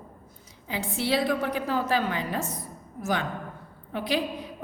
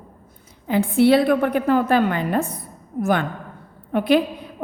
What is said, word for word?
And C L के ऊपर कितना होता है माइनस वन। ओके,